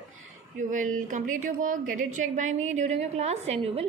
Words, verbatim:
You will complete your work, get it checked by me during your class, then you will